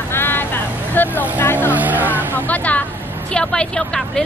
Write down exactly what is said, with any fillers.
สามารถแบบขึ้นลงได้ตลอดเวลาเขาก็จะเที่ยวไปเที่ยวกลับเรื่อย